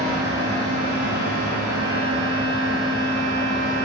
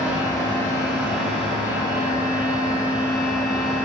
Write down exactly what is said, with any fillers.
(no speech)